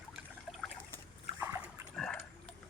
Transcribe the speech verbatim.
(no speech)